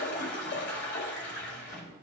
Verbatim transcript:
(no speech)